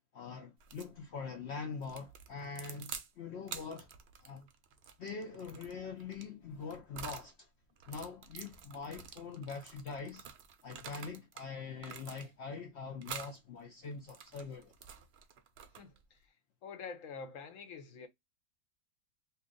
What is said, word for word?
or looked for a landmark, and you know what? Uh, they rarely got lost. Now, if my phone battery dies, I panic. I like I have lost my sense of survival. Oh, that uh, panic is real.